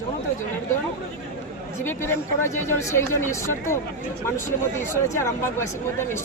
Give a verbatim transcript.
জীবে প্রেম করা যে সেই জন ঈশ্বর, তো মানুষের মধ্যে ঈশ্বর আছে, আর আমবাগবাসীর মধ্যে